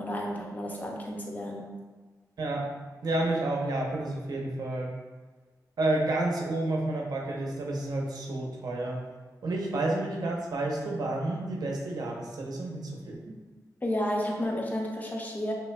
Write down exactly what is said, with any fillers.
oder einfach mal das Land kennenzulernen. Ja. Ja, mich auch. Japan ist auf jeden Fall, äh, ganz oben auf meiner Bucketlist, aber es ist halt so teuer. Und ich weiß noch nicht ganz, weißt du, wann die beste Jahreszeit ist, um hinzufliegen? Ja, ich habe mal im Internet recherchiert.